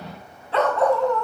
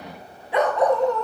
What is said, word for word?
(no speech)